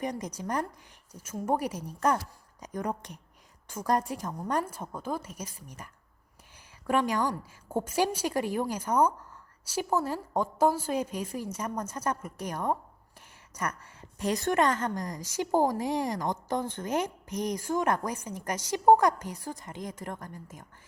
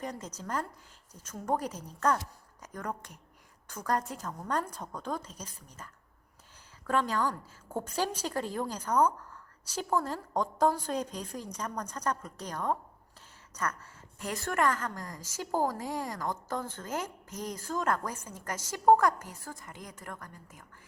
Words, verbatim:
표현되지만 이제 중복이 되니까 이렇게 두 가지 경우만 적어도 되겠습니다. 그러면 곱셈식을 이용해서 십오는 어떤 수의 배수인지 한번 찾아볼게요. 자, 배수라 함은 십오는 어떤 수의 배수라고 했으니까 십오가 배수 자리에 들어가면 돼요.